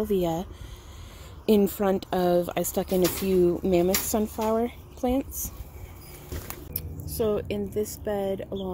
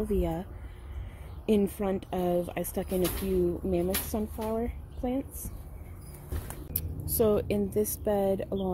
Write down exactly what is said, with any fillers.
salvia in front of, I stuck in a few mammoth sunflower plants. So in this bed along